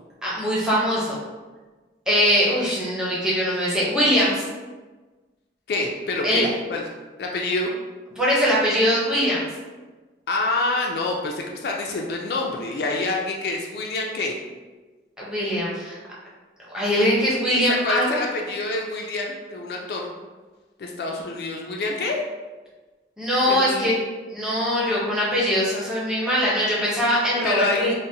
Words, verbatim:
Ah, muy famoso. Eh, uy, no, ni que yo no me sé. Williams. ¿Qué? ¿Pero qué? El, ¿Cuál? ¿El apellido? por eso el apellido es Williams. Ah, no, pensé que me estabas diciendo el nombre. Y hay alguien que es William, ¿qué? William. Hay alguien que es ¿Y William sabes cuál es el algo. apellido de William, de un actor de Estados Unidos? ¿William qué? No, es Que- que no, yo con apellidos soy muy mala. No, yo pensaba en Pero Robert hay, Williams.